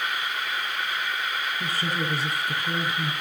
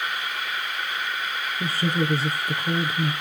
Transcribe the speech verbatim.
It shivered as if the cold might